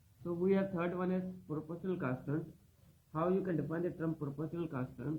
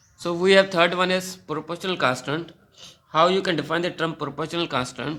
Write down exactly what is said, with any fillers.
So we have third one is proportional constant. How you can define the term proportional constant?